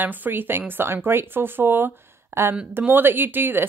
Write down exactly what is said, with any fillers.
and three things that I'm grateful for. Um, the more that you do this,